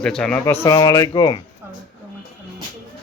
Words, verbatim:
জানাত আসসালামু আলাইকুম।